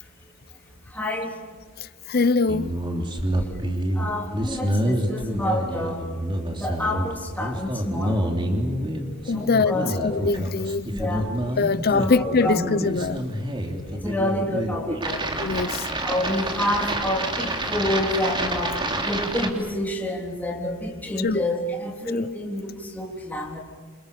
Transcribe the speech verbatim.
Hi, Hello. Enormous lovely uh, let's listeners discuss to about the uh, another the art sound. of Good starting start small. morning with You know, some That's because wonderful really topics. great If you yeah, don't uh, mind, topic to uh, discuss with about. some hay, it it's a will really be good good. topic. Yes. Uh, we have uh, big goals and uh, the big decisions and the big True. changes. True. Everything looks so glamour.